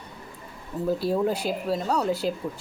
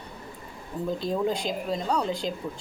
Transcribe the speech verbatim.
உங்களுக்கு எவ்வளோ ஷேப் வேணுமோ அவ்வளோ ஷேப் பிடிச்சி